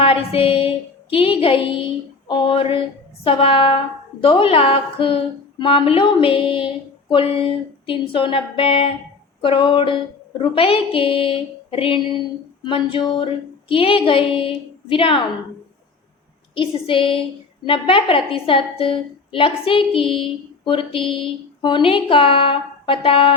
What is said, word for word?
बारिशें की गई और सवा दो लाख मामलों में कुल तीन सौ नब्बे करोड़ रुपए के ऋण मंजूर किए गए। विराम। इससे नब्बे प्रतिशत लक्ष्य की पूर्ति होने का पता